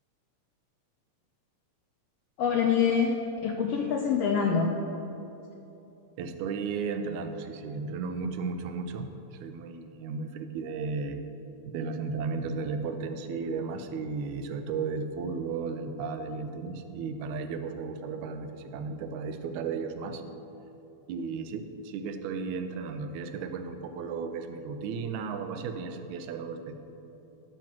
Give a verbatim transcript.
Hola Miguel, escuché que estás entrenando. Estoy entrenando, sí, sí, entreno mucho, mucho, mucho. Soy muy, muy friki de, de los entrenamientos del deporte en sí y demás, y sobre todo del fútbol, del pádel y el tenis. Y para ello, pues me gusta prepararme físicamente para disfrutar de ellos más. Y sí, sí que estoy entrenando. ¿Quieres que te cuente un poco lo que es mi rutina o algo así? ¿O tienes, quieres saber algo específico?